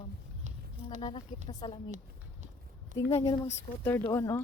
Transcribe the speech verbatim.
Yung nananakit na sa lamig. Tingnan nyo namang scooter doon, oh.